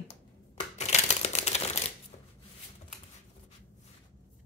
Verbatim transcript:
(no speech)